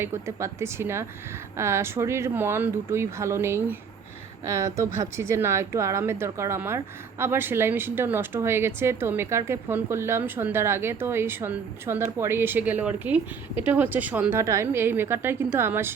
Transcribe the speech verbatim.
করতে পারতেছি না, শরীর মন দুটোই ভালো নেই। তো ভাবছি যে না, একটু আরামের দরকার আমার। আবার সেলাই মেশিনটাও নষ্ট হয়ে গেছে, তো মেকারকে ফোন করলাম সন্ধ্যার আগে, তো এই সন্ধ্যার পরেই এসে গেল আর কি। এটা হচ্ছে সন্ধ্যা টাইম। এই মেকারটাই কিন্তু আমার